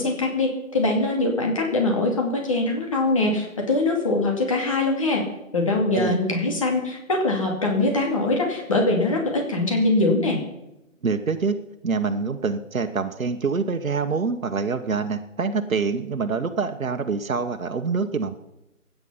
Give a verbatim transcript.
Xen canh đi thì bạn nên giữ khoảng cách để mà ổi không có che nắng lâu nè và tưới nước phù hợp cho cả hai luôn ha. Rồi rau Ừ, dền, cải xanh rất là hợp trồng với tán ổi đó bởi vì nó rất là ít cạnh tranh dinh dưỡng nè. được đó chứ. Nhà mình cũng từng xe trồng xen chuối với rau muống hoặc là rau dền nè, thấy nó tiện nhưng mà đôi lúc á, rau nó bị sâu hoặc là úng nước chứ mà.